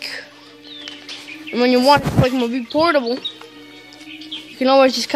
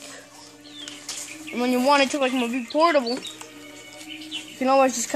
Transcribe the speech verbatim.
And when you want it to like be portable, you can always just